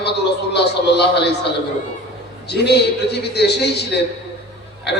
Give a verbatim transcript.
মুহাম্মদুর রাসূলুল্লাহ সাল্লাল্লাহু আলাইহি সাল্লামের উপর, যিনি পৃথিবীতে এসেই ছিলেন